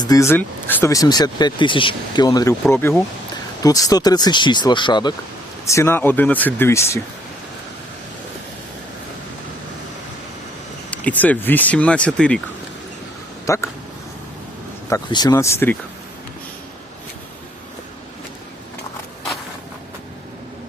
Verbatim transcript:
Дизель, сто вісімдесят п'ять тисяч кілометрів пробігу. Тут сто тридцять шість лошадок. Ціна одинадцять двісті. І це вісімнадцятий рік. Так? Так, вісімнадцятий рік.